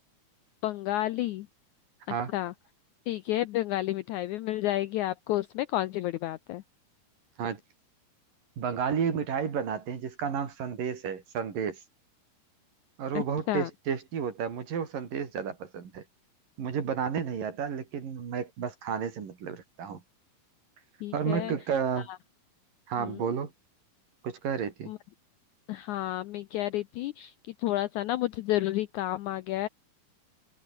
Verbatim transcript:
बंगाली। हाँ। अच्छा, ठीक है, बंगाली मिठाई भी मिल जाएगी आपको, उसमें कौन सी बड़ी बात है। हाँ, बंगाली एक मिठाई बनाते हैं जिसका नाम संदेश है, संदेश। और वो बहुत अच्छा। टेस्ट टेस्टी होता है, मुझे वो संदेश ज्यादा पसंद है। मुझे बनाने नहीं आता, लेकिन मैं बस खाने से मतलब रखता हूँ। और ठीक मैं है। क, क, हाँ। हाँ हम्म। बोलो, कुछ कह रही थी। म- हाँ, मैं कह रही थी कि थोड़ा सा ना मुझे जरूरी काम आ गया है।